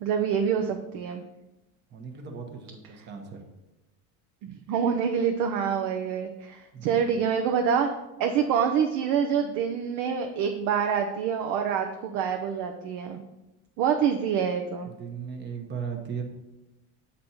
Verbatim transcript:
मतलब ये भी हो सकती है। होने के लिए तो बहुत कुछ हो सकता है इसका आंसर। होने के लिए तो हाँ, वही वही। चलो ठीक है, मेरे को बता। ऐसी कौन सी चीज है जो दिन में एक बार आती है और रात को गायब हो जाती है? बहुत इजी है ये तो। दिन में एक बार आती है,